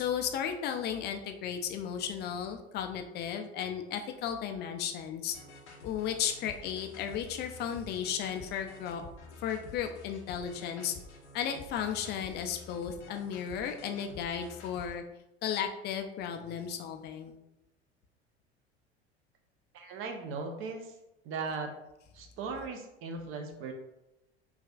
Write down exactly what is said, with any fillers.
So, storytelling integrates emotional, cognitive, and ethical dimensions, which create a richer foundation for, gro- for group intelligence, and it functions as both a mirror and a guide for collective problem solving. And I've noticed that stories influence